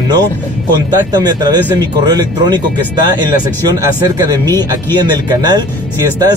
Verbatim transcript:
No, contáctame a través de mi correo electrónico que está en la sección acerca de mí aquí en el canal. Si estás